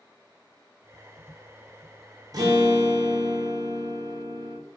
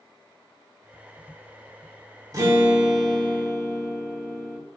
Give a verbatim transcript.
(no speech)